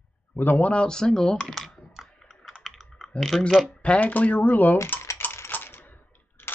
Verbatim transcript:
with a one-out single. That brings up Pagliarulo.